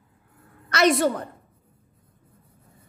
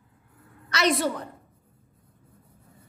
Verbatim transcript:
Isomer.